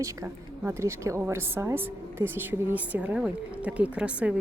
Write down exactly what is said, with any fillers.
Вона трішки оверсайз, тисяча двісті гривень, такий красивий